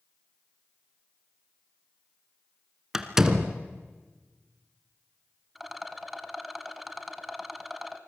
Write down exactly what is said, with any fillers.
(no speech)